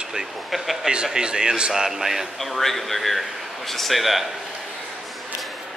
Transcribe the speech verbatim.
people. He's, he's the inside man. I'm a regular here. Let's just say that.